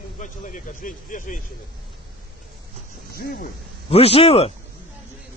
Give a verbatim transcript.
Два человека, две женщины. Живы? Вы живы?